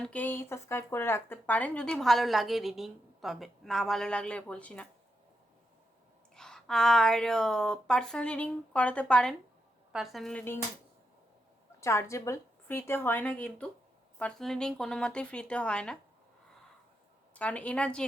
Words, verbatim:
কেই সাবস্ক্রাইব করে রাখতে পারেন যদি ভালো লাগে রিডিং, তবে না ভালো লাগলে বলছি না। আর পার্সোনাল রিডিং করাতে পারেন, পার্সোনাল রিডিং চার্জেবল, ফ্রিতে হয় না, কিন্তু পার্সোনাল রিডিং কোনো মতেই ফ্রিতে হয় না, কারণ এনার্জি